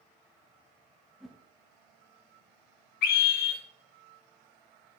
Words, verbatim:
(no speech)